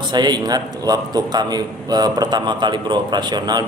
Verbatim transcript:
Saya ingat waktu kami e, pertama kali beroperasional